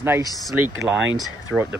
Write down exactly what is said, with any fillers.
Nice sleek lines throughout the